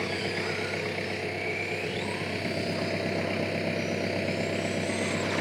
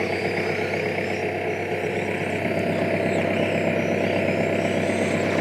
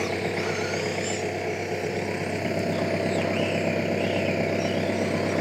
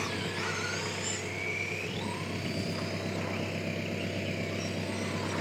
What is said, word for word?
(no speech)